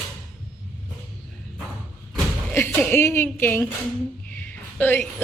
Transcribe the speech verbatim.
เก่งเอ้ย